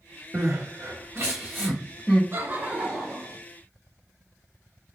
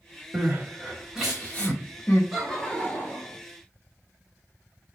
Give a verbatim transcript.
(no speech)